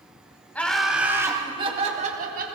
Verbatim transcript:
(no speech)